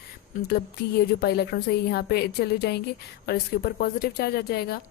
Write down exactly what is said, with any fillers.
मतलब कि ये जो पाई इलेक्ट्रॉन्स है यहाँ पे चले जाएंगे और इसके ऊपर पॉजिटिव चार्ज आ जाएगा।